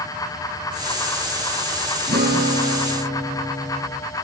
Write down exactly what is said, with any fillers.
(no speech)